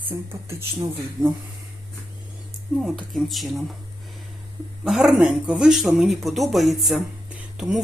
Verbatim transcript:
Симпатично видно. Ну, таким чином. Гарненько вийшло, мені подобається. Тому